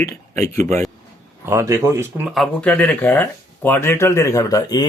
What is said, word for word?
I Q by. हाँ देखो इसको आपको क्या दे रखा है, क्वाड्रेटल दे रखा है बेटा, ए